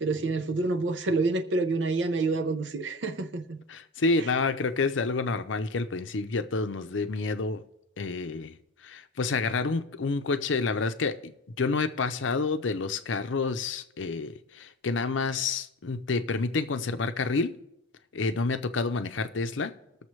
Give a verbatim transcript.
pero si en el futuro no puedo hacerlo bien, espero que una I A me ayude a conducir. Sí, no, creo que es algo normal que al principio a todos nos dé miedo, eh, pues agarrar un, un coche. La verdad es que yo no he pasado de los carros eh, que nada más te permiten conservar carril. Eh, no me ha tocado manejar Tesla,